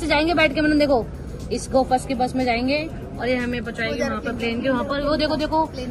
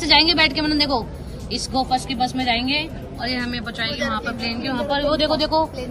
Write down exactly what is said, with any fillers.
जाएंगे बैठ के, मतलब देखो इस गोफस की बस में जाएंगे और ये हमें पहुंचाएगी वहाँ पर प्लेन के वहाँ पर। वो देखो देखो